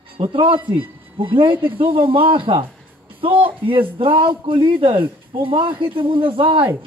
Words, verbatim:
Otroci, poglejte, kdo vam maha. To je Zdravko Lidl. Pomahajte mu nazaj.